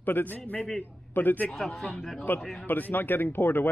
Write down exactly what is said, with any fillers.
But it's maybe but it's picked up from the but but it's not getting poured away.